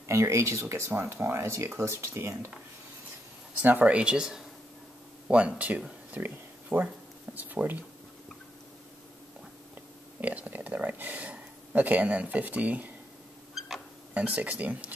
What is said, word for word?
and your H's will get smaller and smaller as you get closer to the end. So now for our H's, one, two, three, four, that's forty. Yes, okay, I did that right. Okay, and then fifty and sixty.